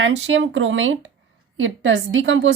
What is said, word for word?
francium chromate. It does decompose